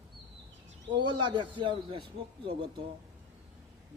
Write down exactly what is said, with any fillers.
ও OLA দেখছি আর Facebook জগত